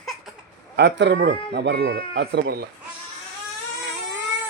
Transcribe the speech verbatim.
ಆ ಥರ ಬಿಡು, ನಾ ಬರಲ್ಲ ನೋಡು, ಆ ಥರ ಬರಲ್ಲ.